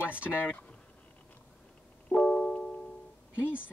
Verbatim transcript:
Western area. Please.